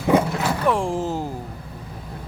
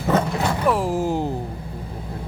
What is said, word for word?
Oh.